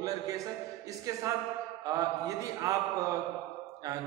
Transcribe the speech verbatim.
Case है। इसके साथ यदि आप